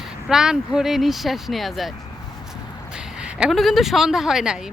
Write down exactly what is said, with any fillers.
প্রাণ ভরে নিঃশ্বাস নেওয়া যায়। এখনো কিন্তু সন্ধ্যা হয় নাই।